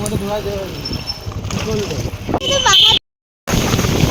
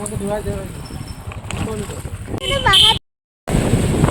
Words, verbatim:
ধোয়া যাবে